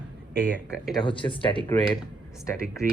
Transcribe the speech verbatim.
এই একটা, এটা হচ্ছে স্ট্যাটিক রেড, স্ট্যাটিক গ্রিন।